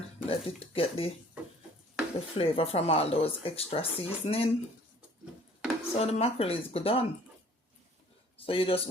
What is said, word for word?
let it get the the flavor from all those extra seasoning. So the mackerel is good done. So you just